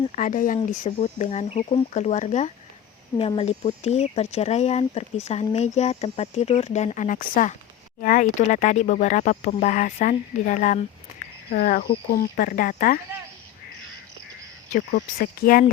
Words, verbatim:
Ada yang disebut dengan hukum keluarga yang meliputi perceraian, perpisahan meja, tempat tidur, dan anak sah. Ya, itulah tadi beberapa pembahasan di dalam uh, hukum perdata. Cukup sekian.